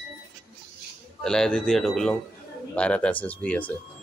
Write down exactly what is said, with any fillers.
এলাই দি দিয়ে ঢুকলাম বাইরে এসএসবি আছে